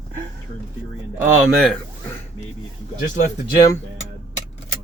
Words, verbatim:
Turn theory into oh man, maybe if you got just left the gym. Bad.